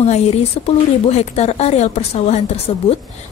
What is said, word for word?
mengairi sepuluh ribu hektar areal persawahan tersebut